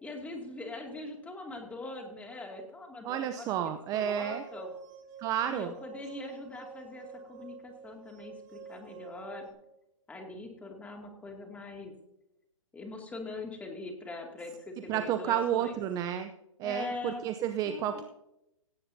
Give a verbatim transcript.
E às vezes ve eu vejo tão amador, né, é tão amador o Olha negócio que só, eles é, colocam, e eu claro. poderia ajudar a fazer essa comunicação também, explicar melhor ali, tornar uma coisa mais emocionante ali pra pra eles E pra receberem as tocar o outro, doações. né. É, É, porque você vê qual sim. que